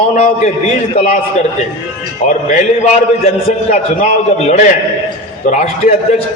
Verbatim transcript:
भावनाओं के बीज तलाश करके और पहली बार भी जनसंघ का चुनाव जब लड़े तो राष्ट्रीय अध्यक्ष